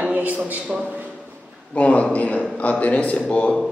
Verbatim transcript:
E a gestão de escola? Bom, Adina, a aderência é boa.